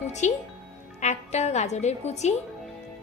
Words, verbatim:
কুচি, একটা গাজরের কুচি,